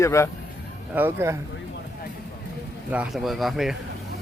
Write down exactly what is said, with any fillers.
เรียบร้อยโอเครอสมมติก่อนพี่